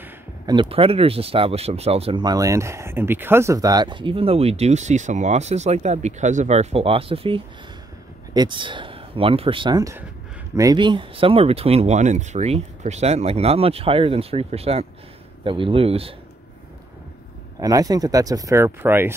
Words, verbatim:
And the predators establish themselves in my land. And because of that, even though we do see some losses like that because of our philosophy, it's one percent, maybe somewhere between one and three percent, like not much higher than three percent that we lose. And I think that that's a fair price